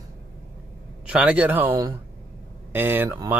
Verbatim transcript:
trying to get home, and my